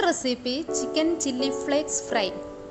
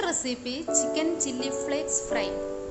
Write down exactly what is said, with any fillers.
Recipe chicken chilli flakes fry.